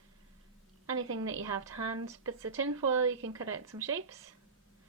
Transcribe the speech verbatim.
anything that you have to hand, bits of tin foil you can cut out some shapes,